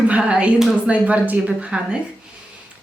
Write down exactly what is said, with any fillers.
chyba jedną z najbardziej wypchanych.